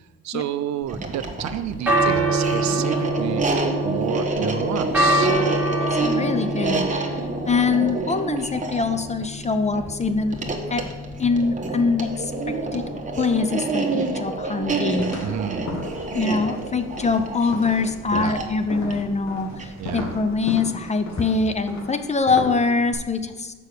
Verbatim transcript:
Yeah. So the tiny details are simply more nuanced. That's really great. And online safety also show up in an in unexpected places like your job hunting. Mm, You know, fake job offers are yeah, everywhere now. They yeah. promise high pay and flexible hours, which